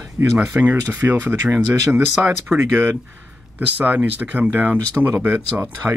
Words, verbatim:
use my fingers to feel for the transition. This side's pretty good. This side needs to come down just a little bit, so I'll tighten